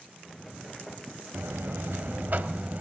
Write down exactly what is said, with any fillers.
(no speech)